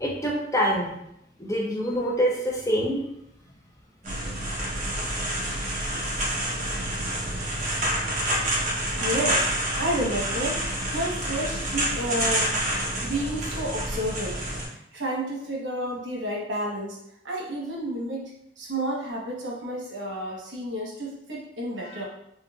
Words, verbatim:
It took time. Did you notice the same? Yes, I remember my first week uh, being so observant, trying to figure out the right balance. I even mimicked small habits of my uh, seniors to fit in better.